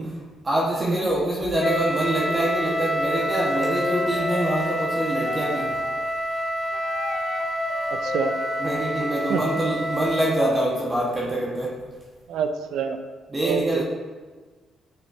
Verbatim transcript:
आप जैसे कह रहे हो ऑफिस में जाने के बाद मन लगता है कि लगता है मेरे क्या मेरे जो टीम है वहाँ पे बहुत सारी लड़कियाँ भी। अच्छा मेरी टीम में तो मन तो मन लग जाता है उनसे बात करते करते। अच्छा डे निकल